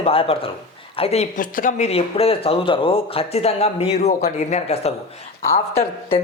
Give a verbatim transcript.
బాధపడతారు. అయితే ఈ పుస్తకం మీరు ఎప్పుడైతే చదువుతారో ఖచ్చితంగా మీరు ఒక నిర్ణయానికి వస్తారు. After ten